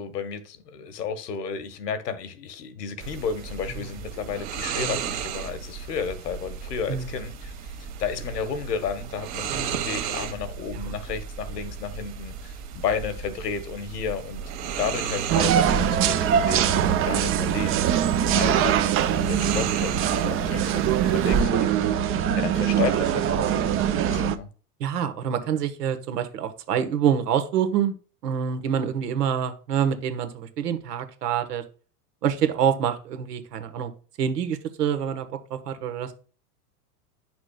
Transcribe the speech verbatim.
Bei mir z ist auch so, äh, ich merke dann, ich ich diese Kniebeugen zum Beispiel sind mittlerweile viel schwerer für mich geworden, als es früher der Fall war. Früher als Mhm. Kind, da ist man ja rumgerannt, da hat man sich bewegt, Arme nach oben, nach rechts, nach links, nach hinten, Beine verdreht und hier und dadurch halt auch, dass man sich viel bewegt und auch viel überlegt, äh, ist es gut und locker und so unterwegs und ja, der Steigrücken ist auch ganz klar. Ja, oder man kann sich, äh, zum Beispiel auch zwei Übungen raussuchen, hm, die man irgendwie immer ne, mit denen man zum Beispiel den Tag startet. Man steht auf, macht irgendwie, keine Ahnung, zehn Liegestütze, wenn man da Bock drauf hat oder das